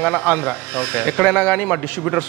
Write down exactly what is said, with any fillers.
తెలంగాణ ఆంధ్ర ఎక్కడైనా కానీ మా డిస్ట్రిబ్యూటర్స్